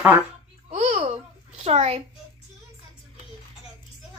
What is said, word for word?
Ooh, sorry.